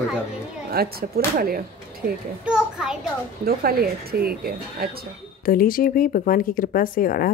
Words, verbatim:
अच्छा पूरा खा लिया, ठीक है। दो खा दो दो खा लिया, ठीक है। अच्छा तो लीजिए भी भगवान की कृपा से और